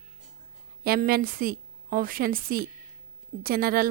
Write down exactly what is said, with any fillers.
M N C. Option C. General